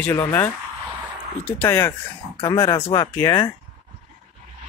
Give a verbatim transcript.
zielone. I tutaj jak kamera złapie,